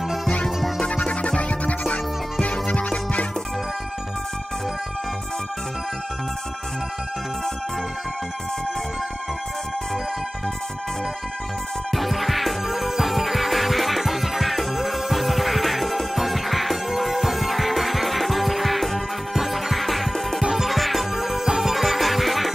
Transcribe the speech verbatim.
(no speech)